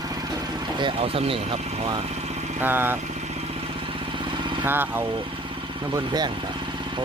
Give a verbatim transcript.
แค่เอาซ้ำนี่ครับเพราะว่าถ้าถ้าเอาน้ำบนแพงก็